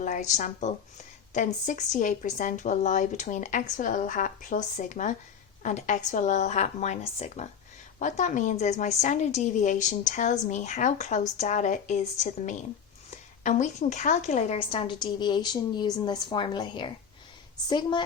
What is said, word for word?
large sample, then sixty-eight percent will lie between x with a little hat plus sigma and x with a little hat minus sigma. What that means is my standard deviation tells me how close data is to the mean. And we can calculate our standard deviation using this formula here. Sigma